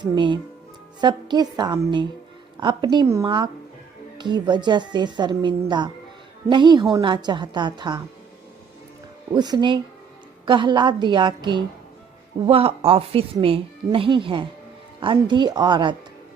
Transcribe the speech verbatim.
में सबके सामने अपनी माँ की वजह से शर्मिंदा नहीं होना चाहता था। उसने कहला दिया कि वह ऑफिस में नहीं है। अंधी औरत